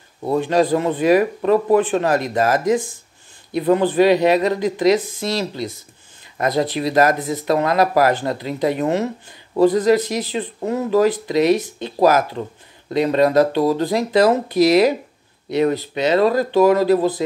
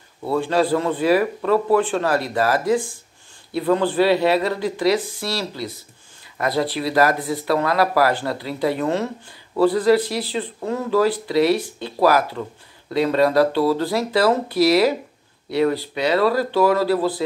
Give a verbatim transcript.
Hoje nós vamos ver proporcionalidades e vamos ver regra de três simples. As atividades estão lá na página trinta e um, os exercícios um, dois, três e quatro. Lembrando a todos, então, que eu espero o retorno de vocês.